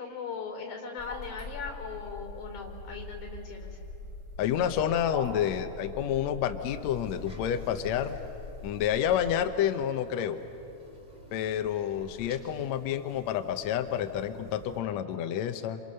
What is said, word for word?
como esa zona balnearia o, o no, ahí donde mencionas. Hay una zona donde hay como unos barquitos donde tú puedes pasear, donde haya bañarte, no, no creo, pero sí es como más bien como para pasear, para estar en contacto con la naturaleza.